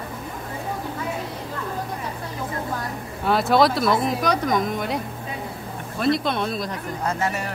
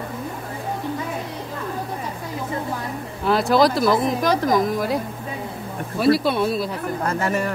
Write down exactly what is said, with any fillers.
아, 저것도 먹은, 뼈도 먹는 거래? 언니 건 어느 거 샀어? 아, 나는